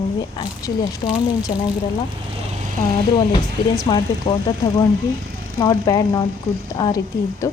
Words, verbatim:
Actually ಅಷ್ಟೊಂದು ಏನು ಚೆನ್ನಾಗಿರಲ್ಲ, ಆದರೂ ಒಂದು ಎಕ್ಸ್ಪೀರಿಯೆನ್ಸ್ ಮಾಡಬೇಕು ಅಂತ ತಗೊಂಡ್ವಿ. ನಾಟ್ ಬ್ಯಾಡ್ ನಾಟ್ ಗುಡ್ ಆ ರೀತಿ ಇತ್ತು.